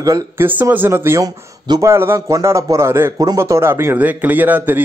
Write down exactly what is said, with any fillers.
Christmas தினத்தையும் துபாயில தான் கொண்டாட போறாரு குடும்பத்தோட அப்படிங்கிறது கிளியரா தெரியும்.